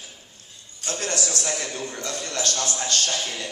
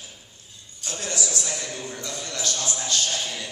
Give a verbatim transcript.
Opération Sac à dos veut offrir la chance à chaque élève